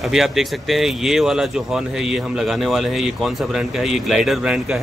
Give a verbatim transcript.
अभी आप देख सकते हैं ये वाला जो हॉर्न है ये हम लगाने वाले हैं। ये कौन सा ब्रांड का है? ये ग्लाइडर ब्रांड का है।